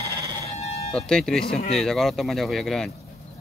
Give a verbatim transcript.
Só tem três centímetros, agora o tamanho da arroia é grande.